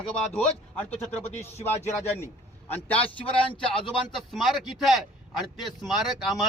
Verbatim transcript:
भगवा ध्वज आणि तो छत्रपती शिवाजीराजांनी, आणि त्या शिवरायांच्या आजोबांचं स्मारक इथं आहे आणि ते स्मारक आम्हाला